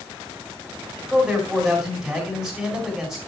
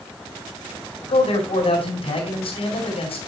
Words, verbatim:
Go therefore thou to the dead, and stand up against